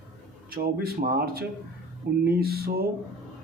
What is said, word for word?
चौबीस मार्च उन्नीस सौ